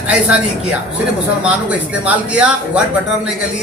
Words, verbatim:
ऐसा नहीं किया, सिर्फ मुसलमानों को इस्तेमाल किया वोट बटोरने के लिए।